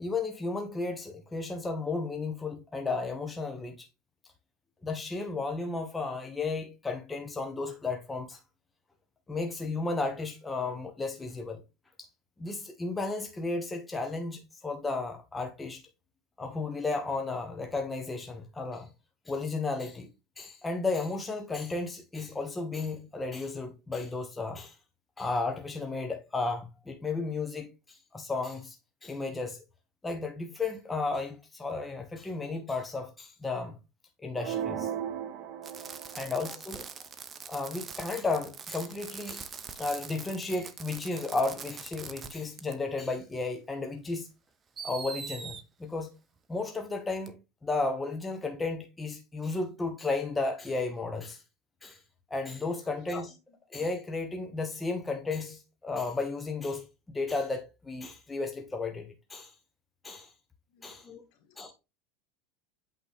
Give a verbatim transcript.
Even if human creates creations are more meaningful and uh, emotional rich, the sheer volume of uh, A I contents on those platforms makes a human artist um, less visible. This imbalance creates a challenge for the artist uh, who rely on uh, recognition or uh, originality, and the emotional contents is also being reduced by those uh, uh, artificial made. Uh, it may be music, uh, songs, images, like the different. Uh, it's uh, affecting many parts of the industries, and also uh, we can't um, completely uh, differentiate which is art, which is, which is generated by A I, and which is uh, original, because most of the time the original content is used to train the A I models, and those contents A I creating the same contents uh, by using those data that we previously provided it.